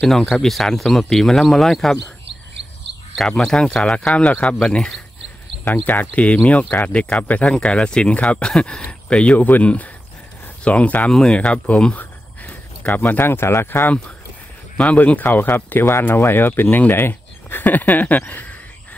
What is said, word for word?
พี่น้องครับอีสานสมปีมาล้ำมาร้อยครับกลับมาทางสารคามแล้วครับวันนี้หลังจากที่มีโอกาสได้กลับไปทางกาฬสินธุ์ครับ ไปอยู่พุ่นสองสามมือครับผมกลับมาทางสารคามมาเบิ้งเข่าครับที่ว่านเอาไว้ว่าเป็นยังไง